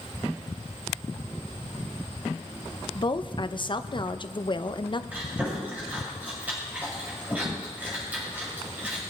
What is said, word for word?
Both are the self-knowledge of the will and nothing.